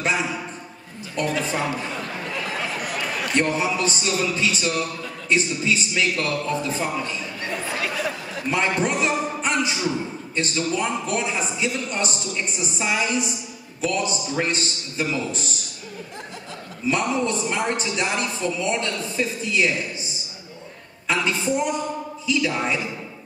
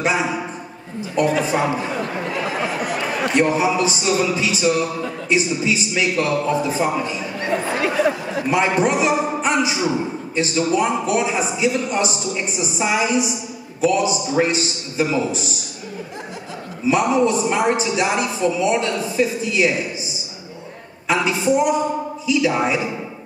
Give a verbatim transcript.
bank of the family. Your humble servant Peter is the peacemaker of the family. My brother Andrew is the one God has given us to exercise God's grace the most. Mama was married to Daddy for more than fifty years. And before he died,